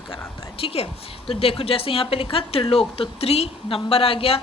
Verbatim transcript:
कराता है, ठीक है। तो देखो जैसे यहाँ पे लिखा त्रिलोक, तो त्रि नंबर आ गया,